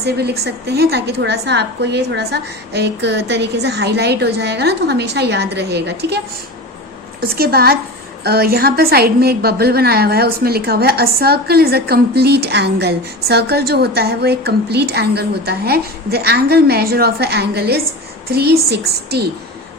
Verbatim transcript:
से भी लिख सकते हैं, ताकि थोड़ा सा आपको ये थोड़ा सा एक तरीके से हाईलाइट हो जाएगा ना, तो हमेशा याद रहेगा। ठीक है, उसके बाद यहाँ पर साइड में एक बबल बनाया हुआ है, उसमें लिखा हुआ है a circle is a complete angle. Circle जो होता है वो एक कंप्लीट एंगल होता है। The angle measure of a angle is three sixty.